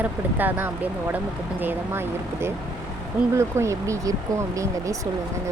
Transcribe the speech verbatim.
தயார்படுத்தாதான் அப்படி அந்த உடம்புக்கு கொஞ்சம் இதமாக இருக்குது. உங்களுக்கும் எப்படி இருக்கும் அப்படிங்கிறதே சொல்லுங்கள்.